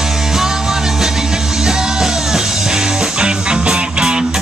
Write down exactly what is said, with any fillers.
(no speech)